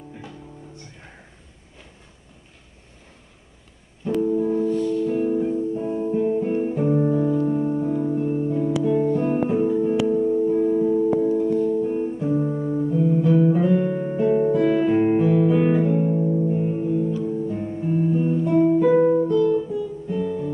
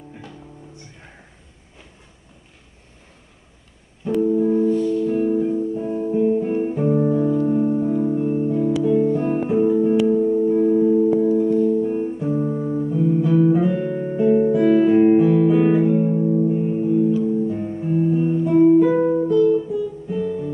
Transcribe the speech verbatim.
(no speech)